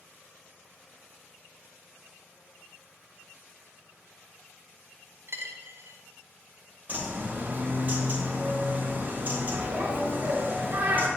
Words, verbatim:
(no speech)